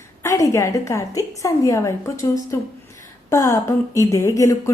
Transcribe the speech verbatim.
అడిగాడు కార్తీక్ సంధ్య వైపు చూస్తూ. పాపం ఇదే గెలుక్కు